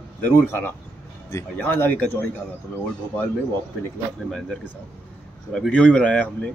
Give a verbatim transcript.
ज़रूर खाना जी। और यहाँ जाके कचौड़ी खाना। तो मैं ओल्ड भोपाल में वॉक पे निकला अपने मैनेजर के साथ, थोड़ा वीडियो भी बनाया हमने।